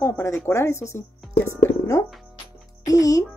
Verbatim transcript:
como para decorar, eso sí, ya se terminó. Y